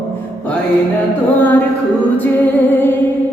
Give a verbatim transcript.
পাই না তো আর খুঁজে